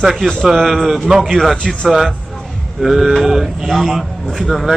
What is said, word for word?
Jak jeszcze nogi, racice yy, i